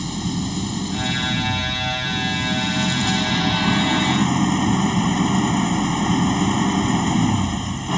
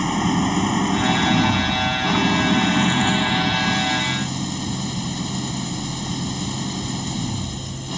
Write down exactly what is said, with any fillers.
(no speech)